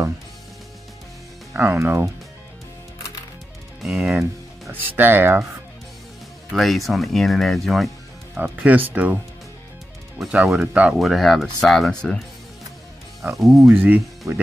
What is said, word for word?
I don't know, and a staff, blades on the end of that joint, a pistol, which I would have thought would have had a silencer, a Uzi with that